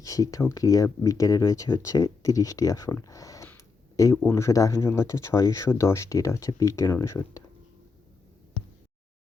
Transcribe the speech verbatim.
শিক্ষা ও ক্রীড়া বিজ্ঞানে রয়েছে হচ্ছে তিরিশটি আসন। এই অনুষদে আসন সংখ্যা হচ্ছে ছয়শো দশটি। এটা হচ্ছে বিজ্ঞান অনুষদ।